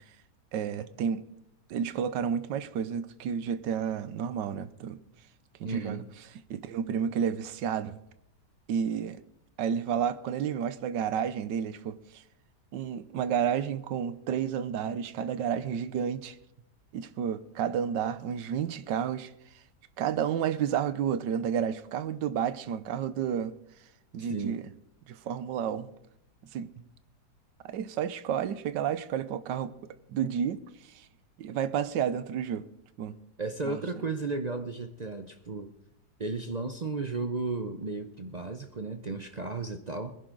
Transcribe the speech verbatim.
É, tem, eles colocaram muito mais coisa do que o G T A normal, né? Do, que a gente joga. Uhum. E tem um primo que ele é viciado. E aí ele vai lá, quando ele me mostra a garagem dele, é tipo um- uma garagem com três andares, cada garagem gigante. E tipo, cada andar, uns vinte carros, cada um mais bizarro que o outro dentro da garagem. Tipo, carro do Batman, carro do, de, Sim. de, de Fórmula Um. Assim, aí só escolhe, chega lá, escolhe qual carro do dia e vai passear dentro do jogo. Tipo, Essa é outra nossa. coisa legal do G T A, tipo, eles lançam o jogo meio que básico, né? Tem os carros e tal.